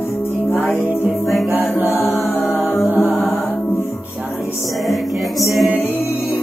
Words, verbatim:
Tikai te whekara, kia i se ke te